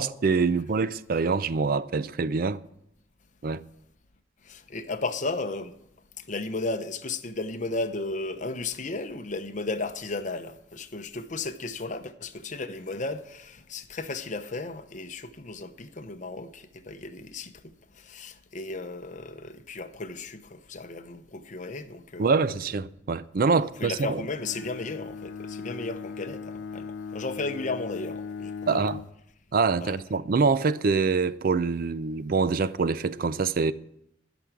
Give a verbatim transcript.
C'était une bonne expérience, je m'en rappelle très bien. Ouais. Et à part ça, euh, la limonade, est-ce que c'était de la limonade euh, industrielle ou de la limonade artisanale? Parce que je te pose cette question-là parce que tu sais, la limonade, c'est très facile à faire et surtout dans un pays comme le Maroc, eh ben, il y a les citrons. Et, euh, et puis après le sucre, vous arrivez à vous le procurer, donc euh, Ouais, ouais, c'est sûr. Ouais. Non, non, de vous toute pouvez la faire façon. vous-même, mais c'est bien meilleur en fait. C'est bien meilleur qu'en canette, hein, vraiment. Moi, j'en fais régulièrement d'ailleurs, juste pour te dire. Ah, ah, ah, Ouais. intéressant. Non, non, en fait, euh, pour le, bon, déjà pour les fêtes comme ça, c'est